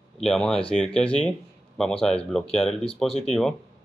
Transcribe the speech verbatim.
Le vamos a decir que sí, vamos a desbloquear el dispositivo.